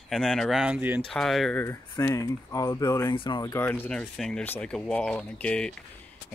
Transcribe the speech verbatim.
And then around the entire thing, all the buildings and all the gardens and everything, there's like a wall and a gate.